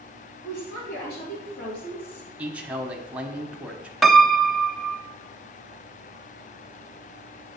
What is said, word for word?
Each held a flaming torch.